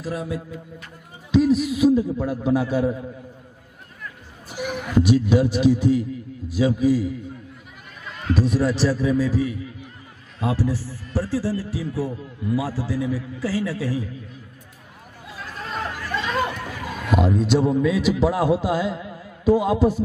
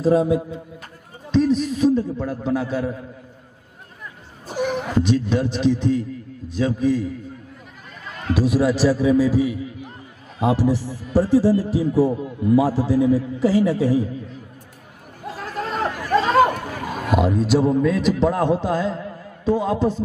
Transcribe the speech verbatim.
में तीन शून्य की बढ़त बनाकर जीत दर्ज की थी, जबकि दूसरा चक्र में भी आपने प्रतिद्वंदी टीम को मात देने में कहीं ना कहीं, और ये जब मैच बड़ा होता है तो आपस